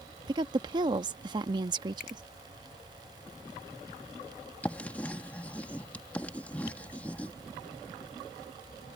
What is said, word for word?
Pick up the pills, the fat man screeches.